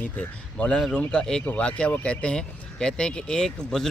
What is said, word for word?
थे। मौलाना रूम का एक वाक़या वो कहते हैं कहते हैं कि एक बुजुर्ग